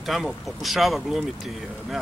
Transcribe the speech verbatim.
Tamo pokušava glumiti